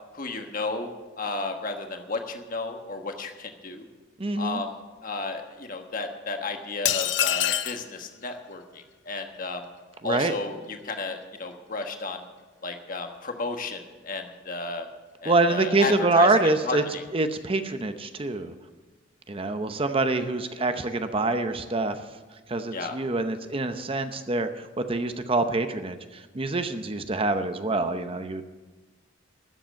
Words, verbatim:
who you know uh, rather than what you know or what you can do. Mm-hmm. Um, uh, you know, that, that idea of uh, business networking. And um, also right. you kind of, you know, brushed on like uh, promotion and, uh, and well, in the uh, case of an artist, it's it's patronage too. You know, well, somebody who's actually going to buy your stuff because it's yeah. you, and it's in a sense they're what they used to call patronage. Musicians used to have it as well. You know, you